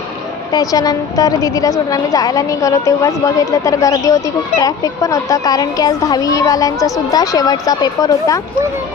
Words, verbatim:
त्याच्यानंतर दीदीला सोडून आम्ही जायला निघालो तेव्हाच बघितलं तर गर्दी होती, खूप ट्रॅफिक पण होतं, कारण की आज दहावीवाल्यांचा सुद्धा शेवटचा पेपर होता.